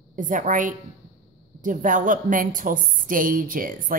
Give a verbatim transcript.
is that right? Developmental stages. Like